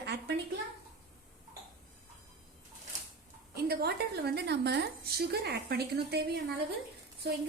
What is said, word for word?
Add பண்ணிக்கலாம். இந்த வாட்டர்ல வந்து நம்ம சுகர் ஆட் பண்ணிக்கணும் தேவையான அளவு. ஸோ இங்க